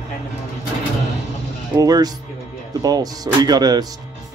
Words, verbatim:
Well, where's the balls? Or you gotta